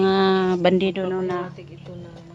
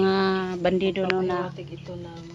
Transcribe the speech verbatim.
uh, bandido no na ito na